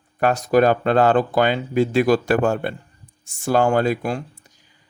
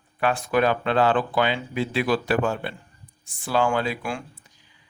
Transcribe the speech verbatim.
কাজ করে আপনারা আরও কয়েন বৃদ্ধি করতে পারবেন। আসসালামু আলাইকুম।